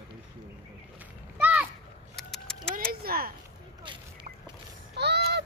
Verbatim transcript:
What is that?